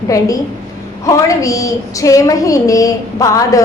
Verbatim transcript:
ਡੰਡੀ। ਹੁਣ ਵੀ ਛੇ ਮਹੀਨੇ ਬਾਅਦ